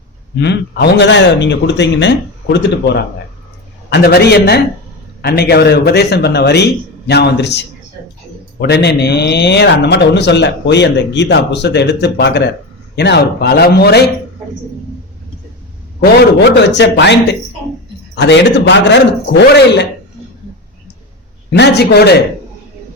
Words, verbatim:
ம் அவங்க தான் நீங்க கொடுத்தீங்கன்னு கொடுத்துட்டு போறாங்க. அந்த வரி என்ன? அன்னைக்கு அவர் உபதேசம் பண்ண வரி ஞாபகம் வந்துருச்சு. உடனே நேரம் அந்த மாட்ட ஒன்றும் சொல்ல போய் அந்த கீதா புஸ்தத்தை எடுத்து பாக்குறாரு. ஏன்னா அவர் பல முறை கோடு ஓட்டு வச்ச பாயிண்ட் அதை எடுத்து பாக்குறாரு. கோடே இல்லை. என்னாச்சு கோடு?